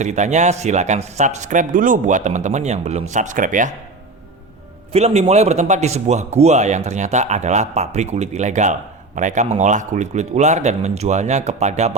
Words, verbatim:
ceritanya, silakan subscribe dulu buat teman-teman yang belum subscribe ya. Film dimulai bertempat di sebuah gua yang ternyata adalah pabrik kulit ilegal. Mereka mengolah kulit-kulit ular dan menjualnya kepada